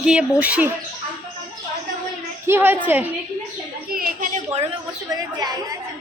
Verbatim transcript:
গিয়ে বসি। কি হয়েছে? এখানে গরমে বসে বসে জায়গা আছে।